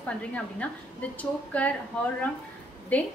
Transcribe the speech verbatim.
பண்ணுறீங்க அப்படின்னா இந்த சோக்கர் ஹாரம் தென்